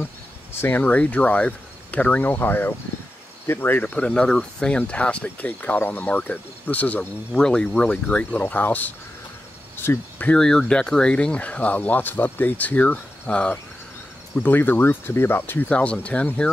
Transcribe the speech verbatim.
San Ray Drive, Kettering, Ohio. Getting ready to put another fantastic Cape Cod on the market. This is a really, really great little house. Superior decorating, uh, lots of updates here. Uh, we believe the roof to be about two thousand ten here.